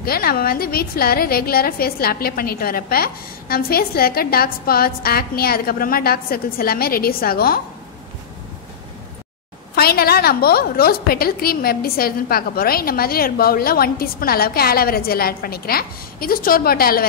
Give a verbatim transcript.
நம்ம வந்து வீட் ஃப்ளவர் ரெகுலராக ஃபேஸில் அப்ளை பண்ணிட்டு வரப்ப நம்ம ஃபேஸில் இருக்க டார்க் ஸ்பாட்ஸ், ஆக்னி, அதுக்கப்புறமா டார்க் சர்க்கிள்ஸ் எல்லாமே ரெடியூஸ் ஆகும். ஃபைனலாக நம்ம ரோஸ் பெட்டல் க்ரீம் எப்படி செய்யுதுன்னு பார்க்க போகிறோம். இந்த மாதிரி ஒரு பவுலில் ஒன் டீஸ்பூன் அளவுக்கு ஆலோவேரா ஜெல் ஆட் பண்ணிக்கிறேன். இது ஸ்டோர் பாட் ஆலோவேரா